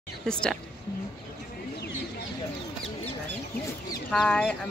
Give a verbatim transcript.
This step. Hi, I'm